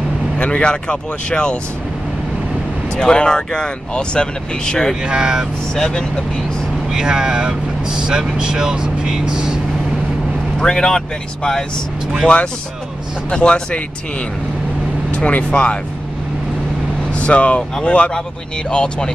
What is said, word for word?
And we got a couple of shells to yeah, put all, in our gun. All seven apiece. Sure. We have seven apiece. We have seven shells apiece. Bring it on, Benny Spies. Plus, plus eighteen. twenty-five. So I'm we'll gonna probably need all twenty.